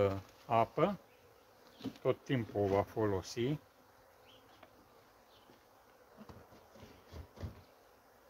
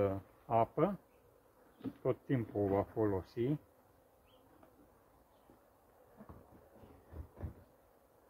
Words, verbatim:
apă, tot timpul o va folosi.